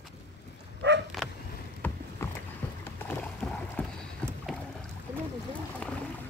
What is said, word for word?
Ini